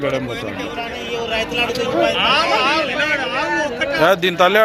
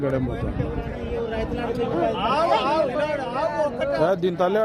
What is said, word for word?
దీని తల్లి